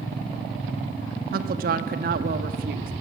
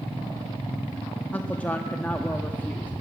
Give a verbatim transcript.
Uncle John could not well refuse.